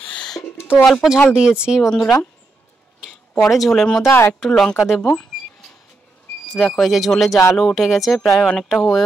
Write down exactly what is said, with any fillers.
তো অল্প ঝাল দিয়েছি বন্ধুরা, পরে ঝোলের মধ্যে আর একটু লঙ্কা দেব। দেখো এই যে ঝোলে জালও উঠে গেছে, প্রায় অনেকটা হয়ে